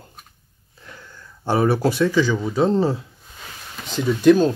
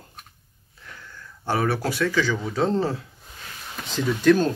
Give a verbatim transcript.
Alors le conseil que je vous donne, c'est de démonter